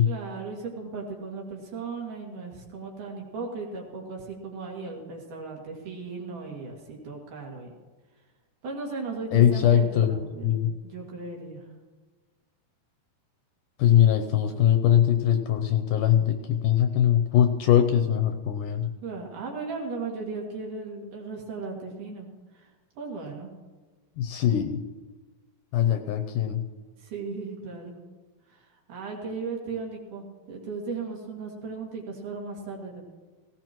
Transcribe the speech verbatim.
Claro, y se comparte con una persona y no es como tan hipócrita, poco así como ahí el restaurante fino y así todo caro. Y... Pues no sé, no soy de ese Exacto. ambiente, Y, yo creería. Pues mira, estamos con el cuarenta y tres por ciento de la gente que piensa que en un food truck es mejor comer. Claro. Ah, mira, la mayoría quiere el, el restaurante fino. Pues bueno, Sí, allá cada quien. sí, claro. Ay, qué divertido, Nico. Entonces dejemos unas preguntitas para más tarde.